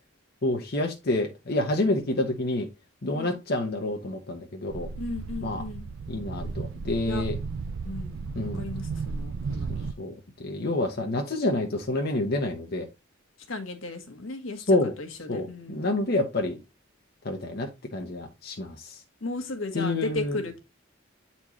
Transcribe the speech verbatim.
を冷やして、いや、初めて聞いたときに、どうなっちゃうんだろうと思ったんだけど、うんうんまあ、いいなと。いや、で、ううん、わかりん、ます、その好み。そう。で、要はさ、夏じゃないとそのメニュー出ないので、期間限定ですもんね。冷やし中華とそう、一緒で。うそう。ん。なので、やっぱり食べたいなって感じがします。もうすぐっていじゃあ出てくう、る